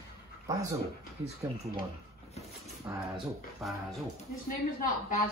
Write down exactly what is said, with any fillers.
Basil, he's come for one. Basil, Basil. His name is not Basil.